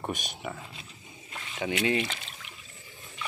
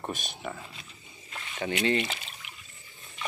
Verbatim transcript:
bagus. Nah, dan ini